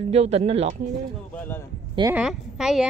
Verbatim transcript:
Vô tình nó lọt như thế. Vậy hả? Hay vậy?